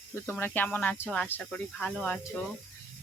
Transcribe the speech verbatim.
তো তোমরা কেমন আছো? আশা করি ভালো আছো।